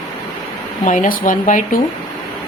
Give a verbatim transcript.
minus one by two